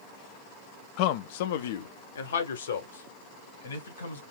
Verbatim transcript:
Come, some of you, and hide yourselves, and if it comes